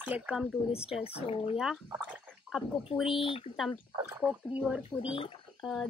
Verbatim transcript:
Late come to this test. सो या आपको पूरी तंबाकू और पूरी